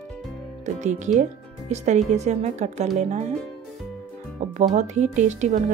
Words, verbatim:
तो देखिए इस तरीके से हमें कट कर लेना है और बहुत ही टेस्टी बनकर